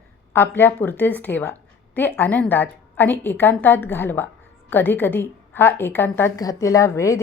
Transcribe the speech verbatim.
आपल्यापुरतेच ठेवा, ते आनंदात आणि एकांतात घालवा. कधीकधी हा एकांतात घातलेला वेळ